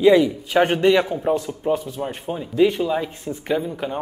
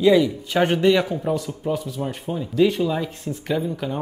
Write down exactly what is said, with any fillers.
E aí, te ajudei a comprar o seu próximo smartphone? Deixa o like, se inscreve no canal.